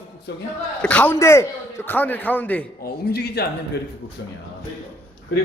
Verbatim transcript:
북극성이야? 가운데 저 가운데 가운데. 어 움직이지 않는 별이 북극성이야.